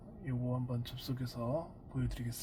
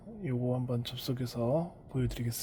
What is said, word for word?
이거 한번 접속해서 보여드리겠습니다.